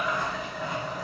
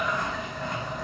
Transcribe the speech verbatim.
(no speech)